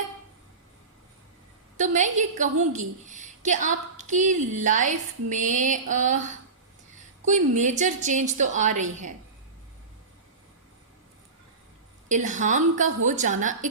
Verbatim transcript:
तो मैं ये कहूँगी कि आपकी लाइफ में आ, कोई मेजर चेंज तो आ रही है। इल्हाम का हो जाना